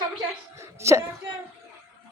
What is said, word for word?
Çabuk gel. Ç-